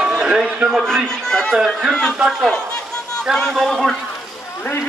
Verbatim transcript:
Race nummer drie met de Jurgen Takto, Kevin Dollevoet.